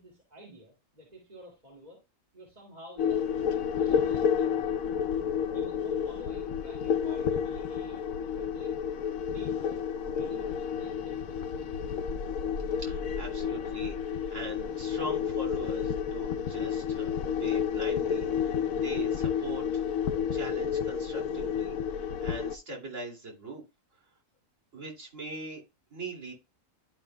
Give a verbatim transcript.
this idea that if you're a follower, you're somehow in a social community. Even though following can require humility, discipline, teamwork, and emotional intelligence. Absolutely. And strong followers don't just uh, obey blindly, they support, challenge constructively, and stabilize the group, which may need